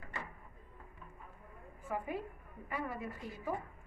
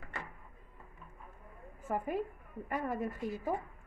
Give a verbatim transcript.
صافي. الان غادي نخيطو